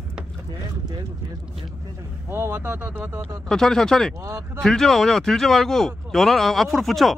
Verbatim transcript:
계속 계속 계속 계속 빼자. 어 왔다 왔다 왔다 왔다 왔다. 천천히 천천히. 와, 들지 마, 그냥 들지 말고 연한 아, 앞으로 붙여.